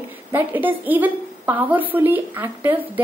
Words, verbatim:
that it is even powerfully active